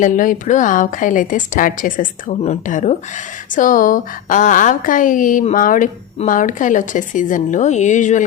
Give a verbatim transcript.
ఇళ్ళల్లో ఇప్పుడు ఆవకాయలు అయితే స్టార్ట్ చేసేస్తూ ఉంటారు. సో ఆవకాయ మామిడి మామిడికాయలు వచ్చే సీజన్లో యూజువల్గా